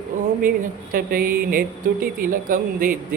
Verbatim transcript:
ఓ మీ టపై నెత్తుటి తిలకం దిద్ది